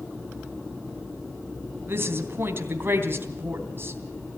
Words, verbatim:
This is a point of the greatest importance.